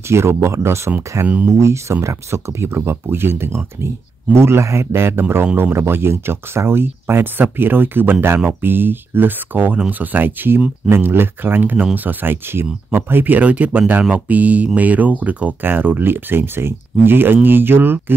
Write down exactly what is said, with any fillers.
ជារបស់ដ៏សំខាន់មួយសម្រាប់សុខភាពរបស់ពួកយើងទាំងអស់គ្នាមូលហេតុដែលតម្រងនោមរបស់យើងចុះខ្សោយ แปดสิบเปอร์เซ็นต์ គឺបណ្ដាលមកពីលើសស្ករក្នុងសរសៃឈាមនិងលើសខ្លាញ់ក្នុងសរសៃឈាម ยี่สิบเปอร์เซ็นต์ ទៀតបណ្ដាលមកពីមេរោគឬក៏ការរលាកផ្សេងៗនិយាយឲ្យងាយយល់